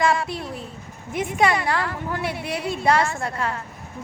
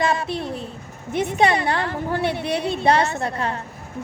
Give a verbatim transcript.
प्राप्ति हुई, जिसका नाम उन्होंने देवी दास रखा।